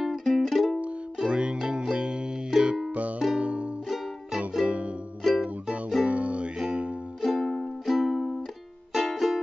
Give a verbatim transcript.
bringing me a part of all the way.